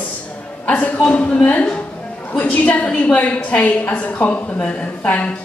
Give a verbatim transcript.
as a compliment, which you definitely won't take as a compliment, and thank you.